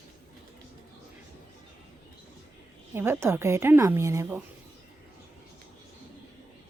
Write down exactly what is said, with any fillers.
এবার তরকারিটা নামিয়ে নেব।